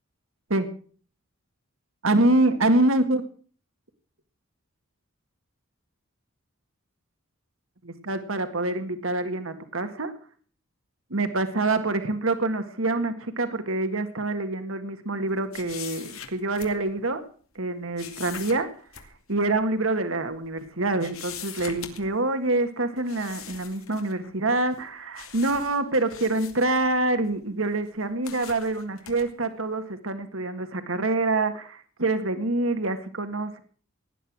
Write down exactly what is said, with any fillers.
네. 아니, 아니면 그, amistad para poder invitar a alguien a tu casa. Me pasaba, por ejemplo, conocí a una chica porque ella estaba leyendo el mismo libro que, que yo había leído en el tranvía y era un libro de la universidad. Entonces le dije, oye, ¿estás en la, en la misma universidad? No, pero quiero entrar. Y, y yo le decía, mira, va a haber una fiesta, todos están estudiando esa carrera, ¿quieres venir? Y así conoces.